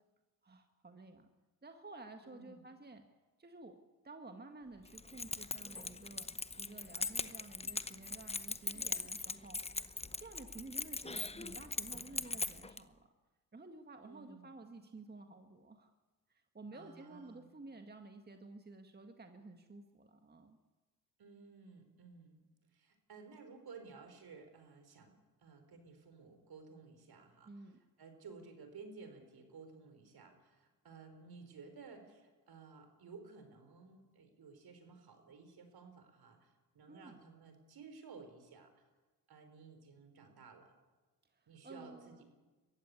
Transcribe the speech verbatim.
啊，好累啊。但后来的时候就会发现，就是我当我慢慢地去控制这样的一个一个聊天的这样的一个时间段、一个时间点的时候，这样的频率真的是很大程度上真的是在减少了。然后你就发然后我就发现我自己轻松了好多，我没有接受那么多负面的这样的一些东西的时候，就感觉很舒服了，嗯。嗯嗯。呃，那如果你要是，呃，想，呃，跟你父母沟通一下哈，嗯。呃，就这个边界问题沟通一下，呃，你觉得，呃，有可能，呃，有一些什么好的一些方法哈，能让他嗯。们接受一下，呃，你已经长大了，你需要自己嗯。